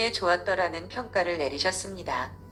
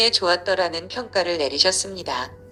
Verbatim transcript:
좋았더라는 평가를 내리셨습니다.